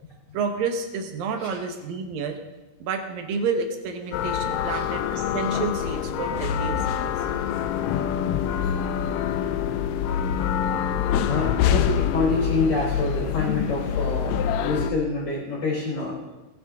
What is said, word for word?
Progress is not always linear, but medieval experimentation planted essential seeds for healthier cities. Uh, because technology changed as well, the refinement of uh, musical nota- notation. Uh,